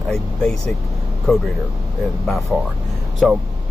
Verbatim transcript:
a basic code reader by far. So